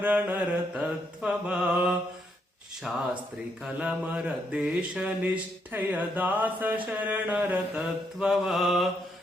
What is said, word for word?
ರಣರತತ್ವವಾ ಶಾಸ್ತ್ರಿ ಕಲಮರ ದೇಶ ನಿಷ್ಠೆಯ ದಾಸ ಶರಣರ ತತ್ವವಾ